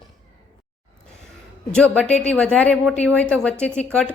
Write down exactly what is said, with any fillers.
જો બટેટી વધારે મોટી હોય તો વચ્ચેથી કટ